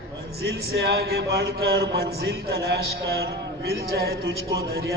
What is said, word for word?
मंजिल से आगे बढ़कर मंजिल तलाश कर, मिल जाए तुझको दरिया।